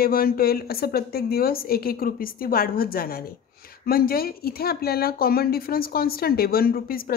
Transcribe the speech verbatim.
Eleven twelve असं प्रत्येक दिवस एक एक रुपीज ती वाढवत जाणार आहे. म्हणजे इथे आपल्याला कॉमन डिफरन्स कॉन्स्टंट आहे वन रुपीज